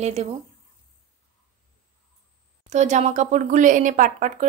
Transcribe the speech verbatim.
ফেলে দেব। তো জামা কাপড়গুলো এনে পাট পাট করে